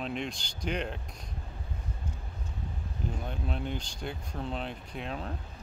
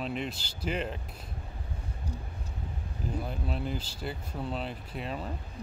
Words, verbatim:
My new stick. You like my new stick for my camera?